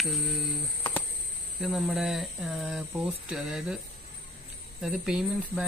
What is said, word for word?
ഇത് നമ്മുടെ പോസ്റ്റ് അതായത് അതായത് പേയ്മെന്റ്സ് ബാങ്ക്